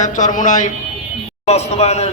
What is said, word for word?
চরমোনাই বাস্তবায়নের